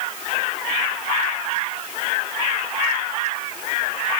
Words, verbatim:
(no speech)